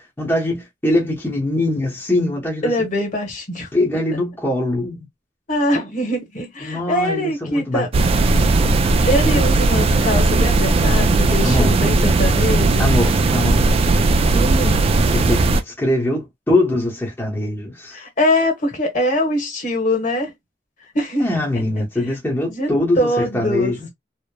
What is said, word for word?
Vontade, ele é pequenininho assim, vontade de Ele é assim, bem baixinho. pegar ele no colo. Ai, Nossa, eles ele são que muito tá. baixinhos. Ele usa umas calças bem apertadas, aquele estilo Amor, bem sertanejo. amor, calma. Você descreveu todos os sertanejos. É, porque é o estilo, né? É, menina, você descreveu De todos os sertanejos. todos.